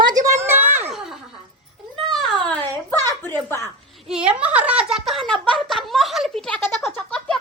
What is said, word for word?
जीवन नय बाप रे बाप ये महाराजा कहना बड़का महल पिटा के देखो